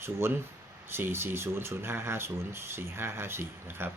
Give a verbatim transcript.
ศูนย์ สี่ สี่ ศูนย์ ศูนย์ ห้า ห้า ศูนย์ สี่ ห้า ห้า สี่นะครับ